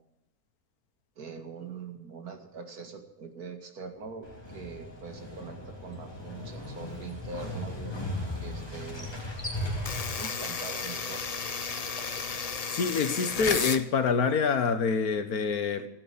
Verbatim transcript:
eh, un, un ac- acceso externo que pues se conecta con algún sensor interno que esté implantado en el dron. Sí, existe eh, para el área de, de